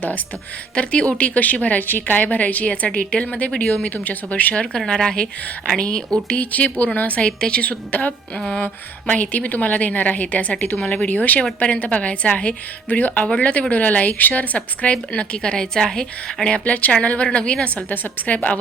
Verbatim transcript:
असतं. तर ती ओटी कशी भरायची, काय भरायची याचा डिटेलमध्ये व्हिडिओ मी तुमच्यासोबत शेअर करणार आहे आणि ओटीची पूर्ण साहित्याची सुद्धा माहिती मी तुम्हाला देणार आहे. त्यासाठी तुम्हाला व्हिडिओ शेवटपर्यंत बघायचा आहे. व्हिडिओ आवडला तर व्हिडिओला लाईक शेअर सबस्क्राईब नक्की करायचं आहे आणि आपल्या चॅनलवर नवीन असाल तर सबस्क्राईब